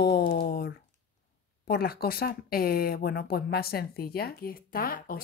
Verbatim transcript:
por, por las cosas, eh, bueno, pues más sencillas. Aquí está, os